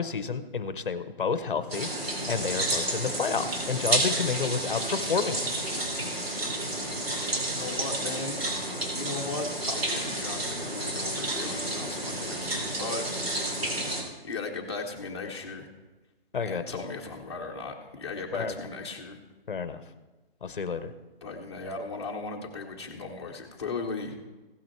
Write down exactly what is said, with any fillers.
a season in which they were both healthy and they are both in the playoffs. And Jonathan Kuminga was outperforming them. You know what, man? You know what? But you gotta get back to me next year. Okay. And tell me if I'm right or not. You gotta get back Fair to enough. me next year. Fair enough. I'll see you later. But you know, I don't want I don't want to debate with you no more. Clearly.